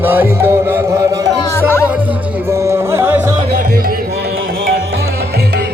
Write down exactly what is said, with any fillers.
নাই তো রাধা রানী সারাটি জীবন।